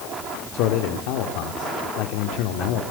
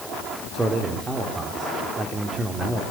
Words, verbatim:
So are they the metal pots, like an internal metal